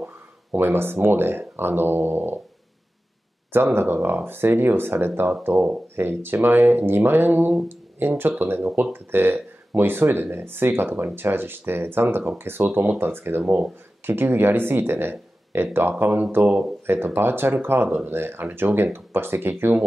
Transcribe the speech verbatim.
思います。もうね、あの、残高が不正利用された後、いちまんえん、にまんえんちょっとね、残ってて、もう急いでね、スイカとかにチャージして残高を消そうと思ったんですけども、結局やりすぎてね、えっと、アカウント、えっと、バーチャルカードのね、あの上限突破して結局もう